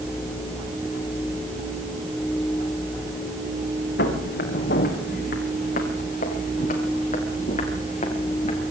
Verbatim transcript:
(no speech)